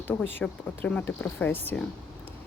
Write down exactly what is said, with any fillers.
того, щоб отримати професію.